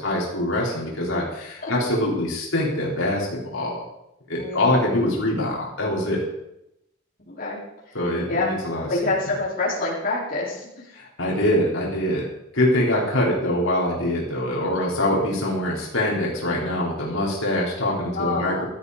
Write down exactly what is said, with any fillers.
high school wrestling because I absolutely stink at basketball. It all I could do was rebound. That was it. So it Yeah, makes a lot of but you had sense. stuff with wrestling practice. I did, I did. Good thing I cut it though while I did though, or else I would be somewhere in spandex right now with a mustache talking into the Oh. microphone.